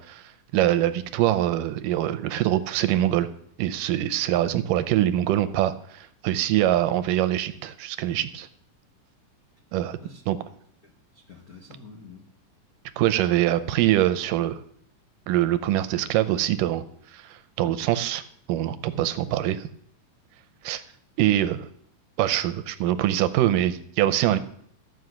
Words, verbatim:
la, la victoire euh, et euh, le fait de repousser les Mongols. Et c'est c'est la raison pour laquelle les Mongols n'ont pas réussi à envahir l'Égypte, jusqu'à l'Égypte. Euh, Ah, c'est donc, super intéressant, hein. du coup, j'avais appris euh, sur le, le, le commerce d'esclaves aussi dans, dans l'autre sens, dont on n'entend pas souvent parler. Et euh, bah, je, je monopolise un peu, mais il y a aussi un,